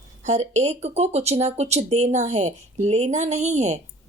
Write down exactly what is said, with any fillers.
हर एक को कुछ ना कुछ देना है, लेना नहीं है।